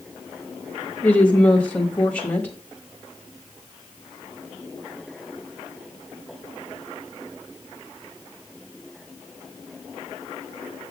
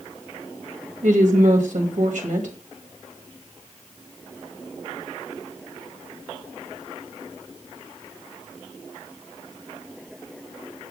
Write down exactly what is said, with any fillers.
It is most unfortunate.